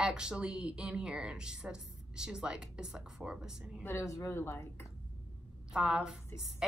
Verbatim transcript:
actually in here, and she said she was like, it's like four of us in here. But it was really like five, six,